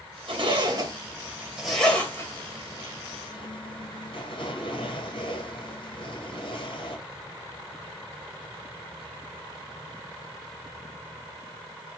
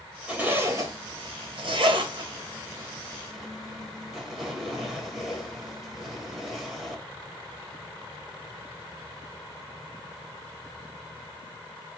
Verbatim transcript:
(no speech)